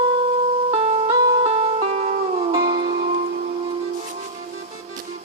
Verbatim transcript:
(no speech)